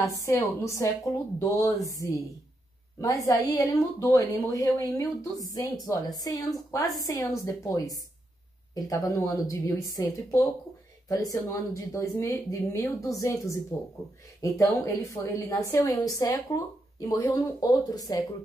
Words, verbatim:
nasceu no século doze, mas aí ele mudou, ele morreu em mil e duzentos, olha, cem anos, quase cem anos depois. Ele estava no ano de mil e cento e pouco, faleceu no ano de, dois mil, de mil e duzentos e pouco. Então, ele, foi, ele nasceu em um século e morreu num outro século.